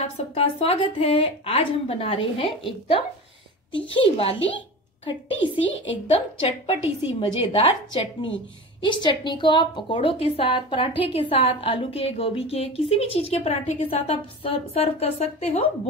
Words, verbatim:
आप सबका स्वागत है। आज हम बना रहे हैं एकदम तीखी वाली खट्टी सी एकदम चटपटी सी मजेदार चटनी। इस चटनी को आप पकोड़ों के साथ, पराठे के साथ, आलू के, गोभी के, किसी भी चीज के पराठे के साथ आप सर्व कर सकते हो।